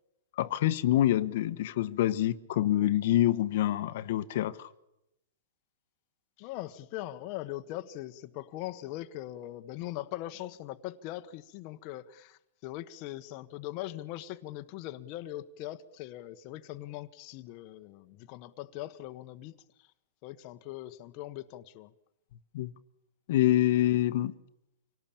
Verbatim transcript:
Après, sinon, il y a des, des choses basiques comme lire ou bien aller au théâtre. Ah, super. Ouais, aller au théâtre, c'est c'est pas courant. C'est vrai que ben, nous, on n'a pas la chance, on n'a pas de théâtre ici, donc euh, c'est vrai que c'est c'est un peu dommage. Mais moi, je sais que mon épouse, elle aime bien aller au théâtre. Et euh, c'est vrai que ça nous manque ici, de, vu qu'on n'a pas de théâtre là où on habite. C'est vrai que c'est un peu, c'est un peu embêtant, tu vois. Et